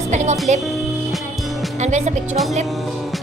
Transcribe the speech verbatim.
Spelling of lip. And where's the picture of lip?